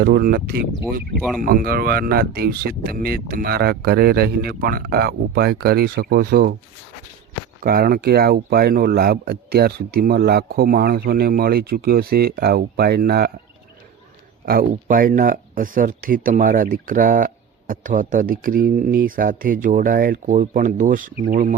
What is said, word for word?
જરૂર નથી। કોઈ પણ મંગળવારના દિવસે તમે તમારા ઘરે રહીને પણ આ ઉપાય કરી શકો છો, કારણ કે આ ઉપાયનો લાભ અત્યાર સુધીમાં લાખો માણસોને મળી ચૂક્યો છે। આ ઉપાયના આ ઉપાયના અસરથી તમારા દીકરા અથવા તો દીકરીની સાથે જોડાયેલ કોઈ પણ દોષ મૂળ